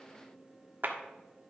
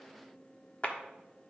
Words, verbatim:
(no speech)